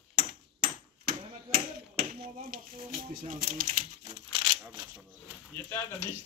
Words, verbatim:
Yeter de nicht.